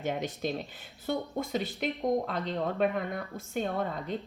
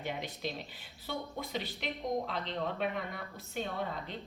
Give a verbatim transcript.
जाए रिश्ते में। सो उस रिश्ते को आगे और बढ़ाना, उससे और आगे